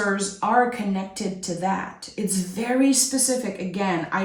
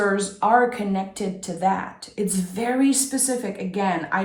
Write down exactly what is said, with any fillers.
are connected to that. It's very specific. Again, I